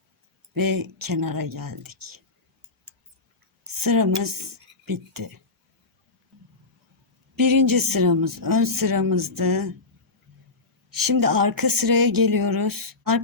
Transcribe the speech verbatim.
ve kenara geldik. Sıramız bitti. Birinci sıramız ön sıramızdı. Şimdi arka sıraya geliyoruz. Arka